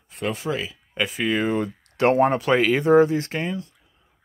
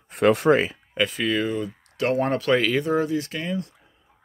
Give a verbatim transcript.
feel free. If you don't want to play either of these games,